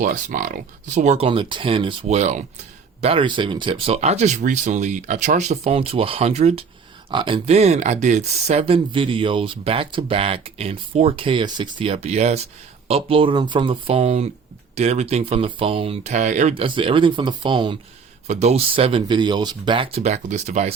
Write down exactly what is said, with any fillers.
Plus model. This will work on the ten as well. Battery saving tip. So I just recently, I charged the phone to one hundred uh, and then I did seven videos back to back in four K at sixty F P S, uploaded them from the phone, did everything from the phone, tag, every, I did everything from the phone for those seven videos back to back with this device.